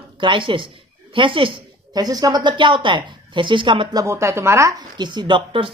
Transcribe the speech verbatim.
Crisis. Thesis, thesis का मतलब क्या होता है? थेसिस का मतलब होता है तुम्हारा किसी डॉक्टर